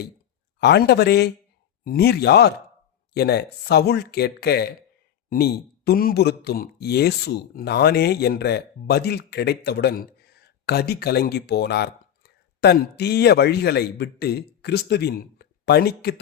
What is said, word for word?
ஆண்டவரே, நீர் யார் என சவுல் கேட்க, நீ துன்புறுத்தும் இயேசு நானே என்ற பதில் கிடைத்தவுடன் கதி கலங்கி போனார். தன் தீய வழிகளை விட்டு கிறிஸ்துவின் பணிக்கு